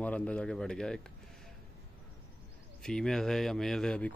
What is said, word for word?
हमारा अंदर जाके बैठ गया। एक फीमेल है या मेल है अभी